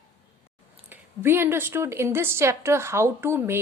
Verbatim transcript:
We understood in this chapter how to make